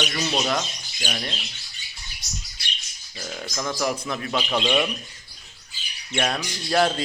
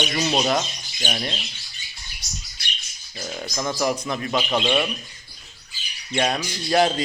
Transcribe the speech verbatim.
Jumbo'da yani. Ee, kanat altına bir bakalım. Yem, yer